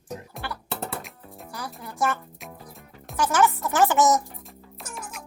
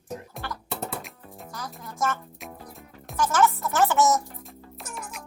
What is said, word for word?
Okay, I'm gonna peel it. So it's notice it's noticeably